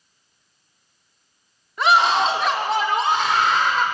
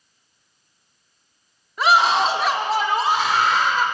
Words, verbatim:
Oh God!